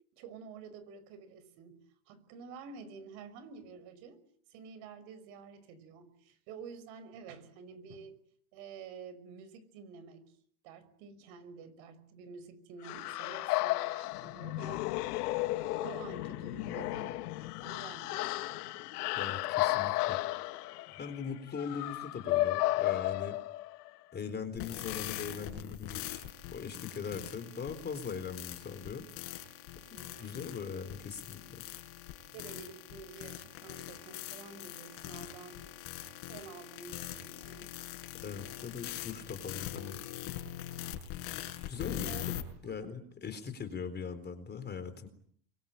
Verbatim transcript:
ki onu orada bırakabilesin. Hakkını vermediğin herhangi bir acı seni ileride ziyaret ediyor. Ve o yüzden evet, hani bir e, müzik dinlemek, dertliyken de dertli bir müzik dinlemek, yani bu mutlu olduğumuzda da böyle yani eğlendiğimiz zaman eğlendiğimiz o eşlik ederse daha fazla eğlenmemizi sağlıyor. Güzel böyle yani, kesinlikle. Evet, o da duşta falan falan. Güzel yani, eşlik ediyor bir yandan da hayatın.